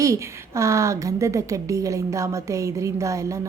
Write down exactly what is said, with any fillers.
ಈ ಗಂಧದ ಕಡ್ಡಿಗಳಿಂದ ಮತ್ತು ಇದರಿಂದ ಎಲ್ಲ